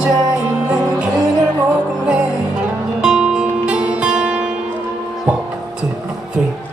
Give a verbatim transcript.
혼자 있는 그녀를 보고 내 One, two, three